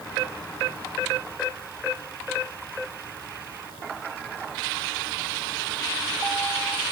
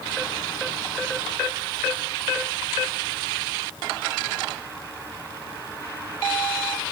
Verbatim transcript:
(no speech)